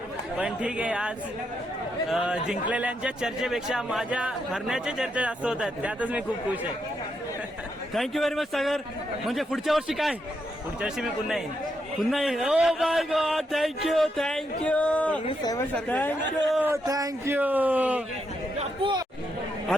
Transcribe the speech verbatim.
पण ठीक आहे, आज जिंकलेल्यांच्या चर्चेपेक्षा माझ्या हरण्याच्या चर्चा जास्त होतात, त्यातच मी खूप खुश आहे. थँक्यू व्हेरी मच सागर. म्हणजे पुढच्या वर्षी काय? पुढच्या वर्षी मी पुन्हा येईन. पुन्हा येईन. Oh my God, thank you thank you thank you thank you.